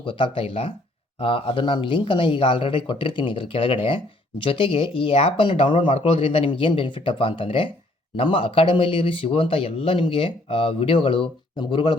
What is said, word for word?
ಗೊತ್ತಾಗ್ತಾ ಇಲ್ಲ. ಅದು ನಾನು ಲಿಂಕನ್ನು ಈಗ ಆಲ್ರೆಡಿ ಕೊಟ್ಟಿರ್ತೀನಿ ಇದ್ರ ಕೆಳಗಡೆ. ಜೊತೆಗೆ ಈ ಆ್ಯಪನ್ನು ಡೌನ್ಲೋಡ್ ಮಾಡ್ಕೊಳ್ಳೋದ್ರಿಂದ ನಿಮಗೇನು ಬೆನಿಫಿಟ್ ಅಪ್ಪ ಅಂತಂದರೆ, ನಮ್ಮ ಅಕಾಡೆಮಿಯಲ್ಲಿ ಸಿಗುವಂಥ ಎಲ್ಲ ನಿಮಗೆ ವಿಡಿಯೋಗಳು, ನಮ್ಮ ಗುರುಗಳು